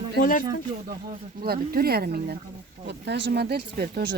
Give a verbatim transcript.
Bular to'rt yarim mingdan. Вот та же модель теперь тоже